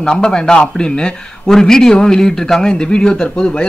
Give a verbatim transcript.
நம்ப வேண்டாம் அப்படின்னு ஒரு வீடியோவும் வெளியிட்டிருக்காங்க. இந்த வீடியோ தற்போது